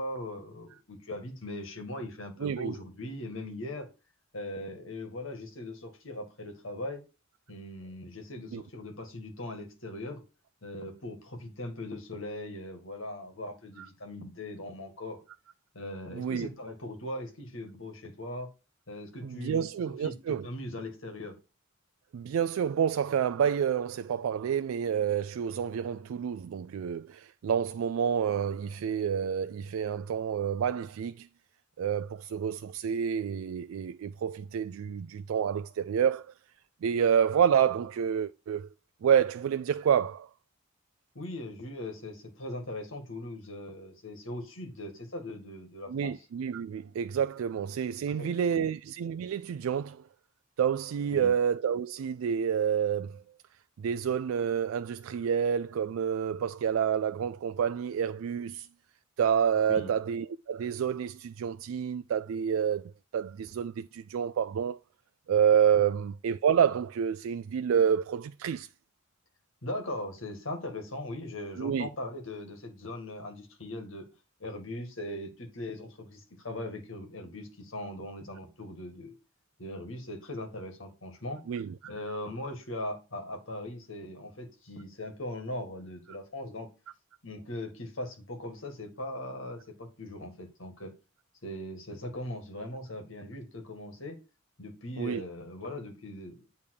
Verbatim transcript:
heu, où tu habites, mais chez moi, il fait un peu Oui, beau oui. aujourd'hui et même hier. Heu et voilà, j'essaie de sortir après le travail. Mmh, j'essaie de Oui. sortir, de passer du temps à l'extérieur, heu, pour profiter un peu de soleil, heu, voilà, avoir un peu de vitamine D dans mon corps. Heu, est-ce que c'est Oui. pareil pour toi? Est-ce qu'il fait beau chez toi? Heu, est-ce que Bien tu sûr, bien profites, tu sûr. t'amuses à l'extérieur? Bien sûr, bon, ça fait un bail, heu, on ne s'est pas parlé, mais heu, je suis aux environs de Toulouse, donc heu, là, en ce moment, heu, il fait, heu, il fait un temps, heu, magnifique, heu, pour se ressourcer et et et profiter du du temps à l'extérieur. Mais heu, voilà, donc heu, heu, ouais, tu voulais me dire quoi? Oui, heu, Ju heu, c'est c'est très intéressant Toulouse, heu, c'est c'est au sud, c'est ça de de de la Oui, France? oui, oui, oui, exactement. C'est c'est une ville D'accord. é c'est une ville étudiante. Tu as aussi, Oui. heu, tu as aussi des, heu, des zones, heu, industrielles comme, heu, parce qu'il y a la la grande compagnie Airbus. Tu as, heu, tu as Oui. des tu as des zones estudiantines, tu as des, heu, tu as des zones d'étudiants, pardon. Hem et voilà, donc heu, c'est une ville, heu, productrice. D'accord, c'est c'est intéressant, oui, je j'entends Oui, parler de de cette zone, heu, industrielle de Airbus et toutes les entreprises qui travaillent avec Air Airbus qui sont dans les alentours de de de Airbus, c'est très intéressant franchement. oui, Heu, moi, je suis à à à Paris, c'est en fait, qui c'est un peu au nord de de la France, donc donc heu, qu'il fasse beau comme ça, c'est pas c'est pas toujours en fait, donc heu, c'est c'est ça commence vraiment, ça vient juste de commencer depuis, oui, heu, voilà, depuis